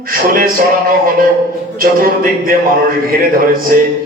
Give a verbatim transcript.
শুলে চড়ানো হলো, চতুর্দিক দিয়ে মানুষ ঘিরে ধরেছে।